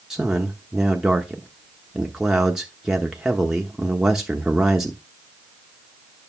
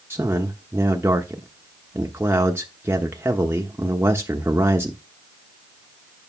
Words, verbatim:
sun now darkened, and the clouds gathered heavily on the western horizon.